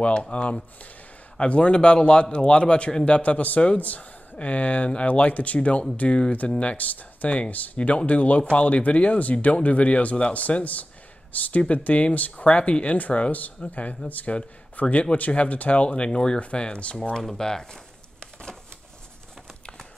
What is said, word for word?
Well, um, I've learned about a lot, a lot about your in-depth episodes, and I like that you don't do the next things. You don't do low-quality videos. You don't do videos without sense. Stupid themes, crappy intros. Okay, that's good. Forget what you have to tell and ignore your fans. More on the back.